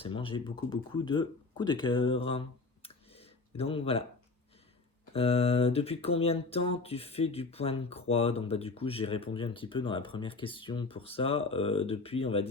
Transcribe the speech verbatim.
forcément j'ai beaucoup beaucoup de coups de cœur. Donc voilà. Euh, depuis combien de temps tu fais du point de croix? Donc bah du coup j'ai répondu un petit peu dans la première question pour ça. Euh, depuis on va dire